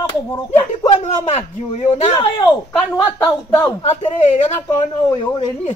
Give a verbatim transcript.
Kũgũrũka. Ndi kwenu amagi ũyũ na. Ũyũ. Kanua tau tau. Atĩrĩrĩ ona kono ũyũ rĩ niĩ.